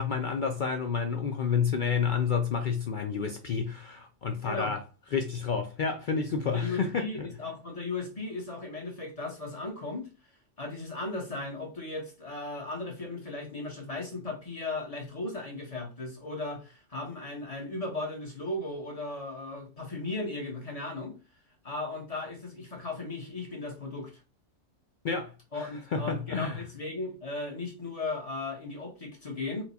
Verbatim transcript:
mein Anderssein und meinen unkonventionellen Ansatz mache ich zu meinem U S P und fahre genau. da richtig drauf. Ja, finde ich super. Der U S P ist auch, und der U S P ist auch im Endeffekt das, was ankommt. Äh, dieses Anderssein, ob du jetzt, äh, andere Firmen vielleicht nehmen statt weißem Papier leicht rosa eingefärbtes oder haben ein, ein überbordendes Logo oder äh, parfümieren irgendwo, keine Ahnung. Äh, und da ist es, ich verkaufe mich, ich bin das Produkt. Ja. Und, und genau deswegen äh, nicht nur äh, in die Optik zu gehen,